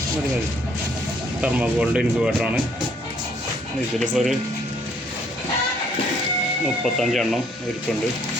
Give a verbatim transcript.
മതി മതി തെർമോക്കോളിൻ്റെ ഇൻക്യുബേറ്ററാണ്. ഇതിലിപ്പോൾ ഒരു മുപ്പത്തഞ്ചെണ്ണം ഇരിപ്പുണ്ട്.